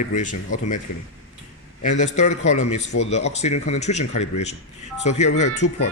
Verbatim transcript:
calibration automatically. And the third column is for the oxygen concentration calibration. So here we have two ports.